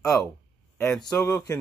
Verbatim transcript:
Oh, and Sogo can